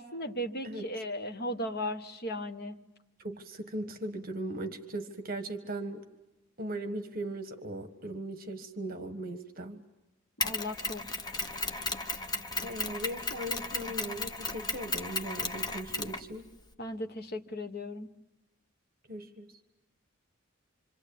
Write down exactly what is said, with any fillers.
Aslında bebek, Evet. eee, o da var yani. Çok sıkıntılı bir durum açıkçası. Gerçekten umarım hiçbirimiz o durumun içerisinde olmayız bir daha. Allah korusun. Eee, benim şu anlık planım böyle. Teşekkür ederim bu arada konuşma için. Ben de teşekkür ediyorum. Görüşürüz.